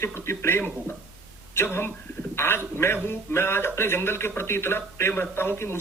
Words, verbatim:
के प्रति प्रेम होगा। जब हम आज मैं हूं मैं आज अपने जंगल के प्रति इतना प्रेम रखता हूं कि